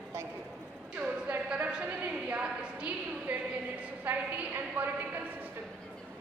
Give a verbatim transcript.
Thank you. It shows that corruption in India is deep-rooted in its society and political system.